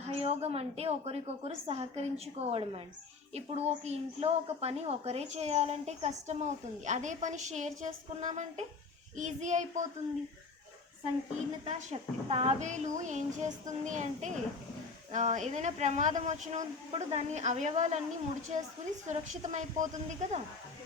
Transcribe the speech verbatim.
సహయోగం అంటే ఒకరికొకరు సహకరించుకోవడం అండి. ఇప్పుడు ఒక ఇంట్లో ఒక పని ఒకరే చేయాలంటే కష్టం అవుతుంది, అదే పని షేర్ చేసుకున్నామంటే ఈజీ అయిపోతుంది. సంకీర్ణత శక్తి. తాబేలు ఏం చేస్తుంది అంటే ఏదైనా ప్రమాదం వచ్చినప్పుడు దాని అవయవాలన్నీ ముడి చేసుకుని సురక్షితమైపోతుంది కదా.